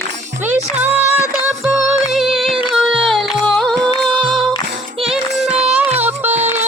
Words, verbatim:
విషాదపు వీధులలో ఎన్నో